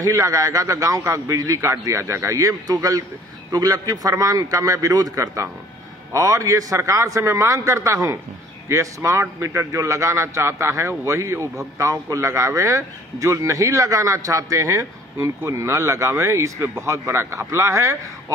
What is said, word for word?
नहीं लगाएगा तो गांव का बिजली काट दिया जाएगा। ये तुगल तुगलक की फरमान का मैं विरोध करता हूं और ये सरकार से मैं मांग करता हूं कि स्मार्ट मीटर जो लगाना चाहता है वही उपभोक्ताओं को लगावे, जो नहीं लगाना चाहते हैं उनको न लगावें। इस पे बहुत बड़ा घपला है।